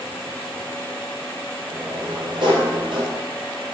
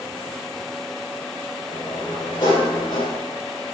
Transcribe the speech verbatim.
(no speech)